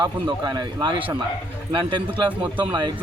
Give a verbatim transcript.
Shop ఉంది ఒక ఆయన నాగేష్ అన్న. నేను టెన్త్ క్లాస్ మొత్తం నా ఎగ్జామ్